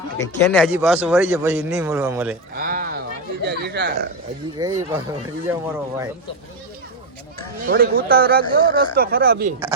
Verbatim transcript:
કેને હજી પાછું વળી જાય પછી નહીં મળવા મળે. હજી કઈ પાછું વળી જાવ મારો ભાઈ. થોડીક ઉતાવળ રાખજો, રસ્તો ખરાબ.